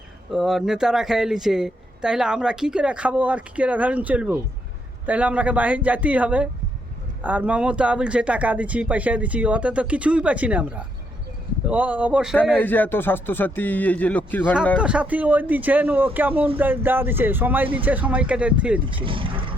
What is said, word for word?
নেতারা খেয়ে নিচ্ছে, তাহলে আমরা কী করে খাবো আর কী করে ধরেন চলবো? তাহলে আমাকে বাহির যেতেই হবে। আর মমতা বলছে টাকা দিচ্ছি, পয়সা দিচ্ছি, ওতে তো কিছুই পাচ্ছি না আমরা। অবশ্যই এই যে এত স্বাস্থ্যসাথী, এই যে লক্ষ্মীর ভাণ্ডার, স্বাস্থ্যসাথী ওই দিচ্ছেন, ও কেমন দা দিচ্ছে, সময় দিচ্ছে, সময় কেটে ধুয়ে দিচ্ছে।